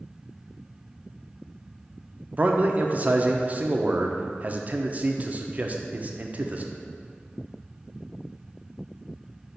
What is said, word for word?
Strongly emphasizing a single word has a tendency to suggest its antithesis.